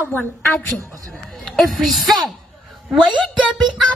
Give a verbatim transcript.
one adwin. If we say, why you there be